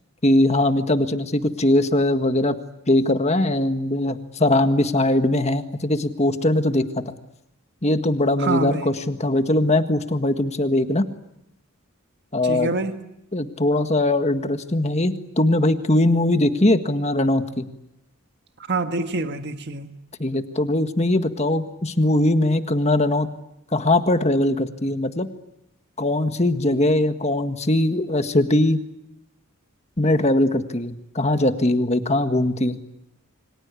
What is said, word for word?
कि हाँ अमिताभ बच्चन ऐसे ही कुछ चेस वगैरह प्ले कर रहा है एंड फरहान भी साइड में है, ऐसे किसी पोस्टर में तो देखा था। ये तो बड़ा हाँ मजेदार भाई। क्वेश्चन था भाई। चलो मैं पूछता हूँ भाई तुमसे अब एक ना, अ, ठीक है भाई। थोड़ा सा इंटरेस्टिंग है ये। तुमने भाई क्वीन मूवी देखी है कंगना रनौत की? हाँ देखिए भाई देखिए। ठीक है, तो भाई उसमें ये बताओ, उस मूवी में कंगना रनौत कहाँ पर ट्रेवल करती है, मतलब कौन सी जगह या कौन सी सिटी में ट्रेवल करती है, कहाँ जाती है वो भाई, कहाँ घूमती है?